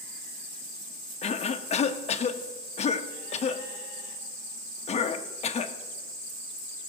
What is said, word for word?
(no speech)